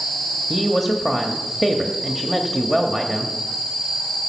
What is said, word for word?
He was her prime favorite, and she meant to do well by him.